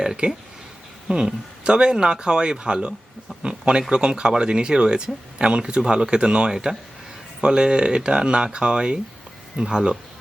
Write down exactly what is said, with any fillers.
আর কি। হুম তবে না খাওয়াই ভালো, অনেক রকম খাবার জিনিসই রয়েছে, এমন কিছু ভালো খেতে নয় এটা, ফলে এটা না খাওয়াই ভালো।